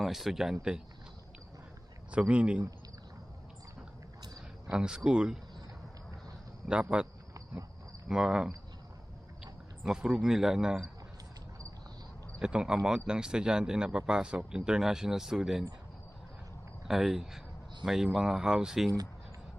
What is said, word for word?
mga estudyante. So meaning, ang school dapat ma ma-prove nila na itong amount ng estudyante na papasok, international student, ay may mga housing,